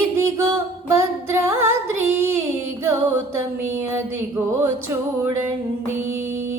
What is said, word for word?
ఇదిగో భద్రాద్రి గౌతమి అదిగో చూడండి.